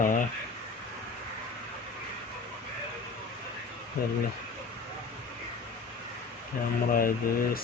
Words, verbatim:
Ah. Camera is